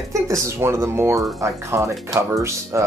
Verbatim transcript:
I think this is one of the more iconic covers. Uh,